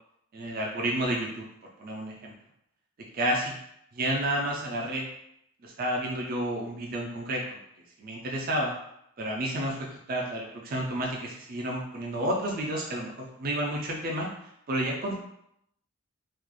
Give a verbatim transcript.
en el algoritmo de YouTube, por poner un ejemplo, de que así, ya nada más agarré, lo estaba viendo yo un video en concreto, que sí me interesaba, pero a mí se me fue a quitar la reproducción automática y se siguieron poniendo otros videos que a lo mejor no iban mucho el tema, pero ya con